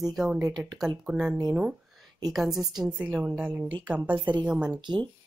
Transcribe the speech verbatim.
ఈజీగా ఉండేటట్టు కలుపుకున్నాను నేను. ఈ కన్సిస్టెన్సీలో ఉండాలండి కంపల్సరీగా మనకి.